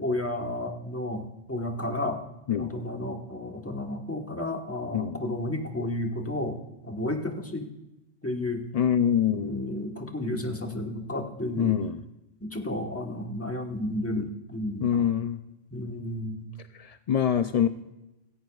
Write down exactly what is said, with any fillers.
親の親から大人の、大人の方から、うん、子供にこういうことを覚えてほしいっていう、うん、ことを優先させるのかっていう、うん、ちょっとあの悩んでるっていうか、うんうん、まあその